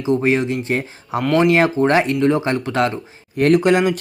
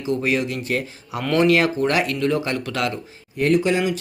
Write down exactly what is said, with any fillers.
ఉపయోగించే అమ్మోనియా కూడా ఇందులో కలుపుతారు. ఎలుకలను